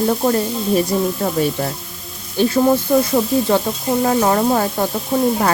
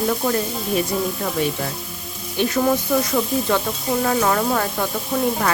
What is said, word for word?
ভালো করে ভেজে নিতে হবে। এবার এই সমস্ত সবজি যতক্ষণ না নরম হয় ততক্ষণই